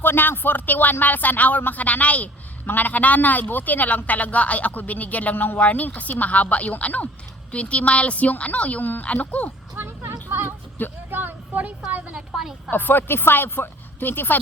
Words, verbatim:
ko ng forty-one miles an hour mga kananay. Mga nakananay, buti na lang talaga ay ako binigyan lang ng warning kasi mahaba yung ano, twenty miles yung ano, yung ano ko. twenty-five miles. You're going forty-five and a twenty-five. Oh, forty-five, for, twenty-five.